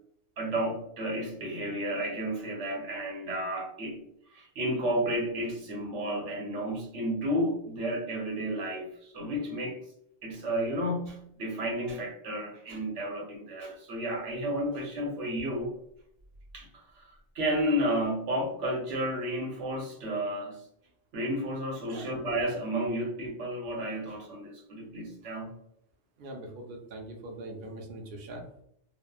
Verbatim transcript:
adopt uh, its behavior, I can say that, and uh, it incorporate its symbol and norms into their everyday life, so which makes it's a you know defining factor in developing there. So yeah, I have one question for you. Can uh, pop culture reinforced uh, reinforce or social bias among youth people? What are your thoughts on this? Could you please tell? Yeah, before that, thank you for the information which you shared.